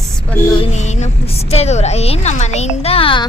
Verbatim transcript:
ಒಂದು ಇನ್ನೇನು ಇಷ್ಟೇ ದೂರ ಏನು ನಮ್ಮ ಮನೆಯಿಂದ